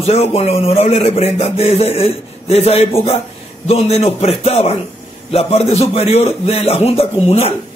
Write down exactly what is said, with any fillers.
con los honorables representantes de esa, de esa época, donde nos prestaban la parte superior de la Junta Comunal.